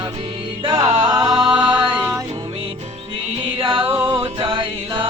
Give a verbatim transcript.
বিদায় তুমি ফিরাও চাইলা।